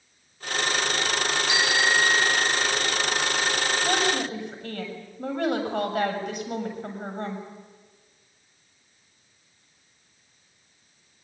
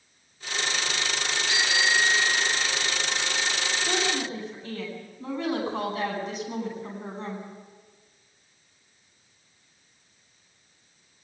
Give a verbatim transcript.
Fortunately for Anne, Marilla called out at this moment from her room.